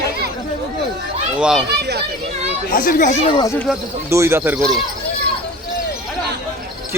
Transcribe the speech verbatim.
Wow, দুই দাঁতের গরু।